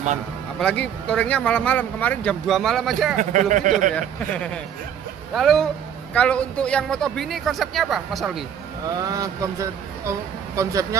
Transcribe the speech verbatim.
Man. Apalagi touringnya malam-malam, kemarin jam dua malam aja belum tidur ya. Lalu kalau untuk yang Motobi ini konsepnya apa Mas Alwi? Uh, konsep oh, konsepnya